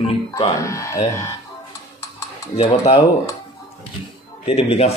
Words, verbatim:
Bukan. Eh, siapa tahu dia dibelikan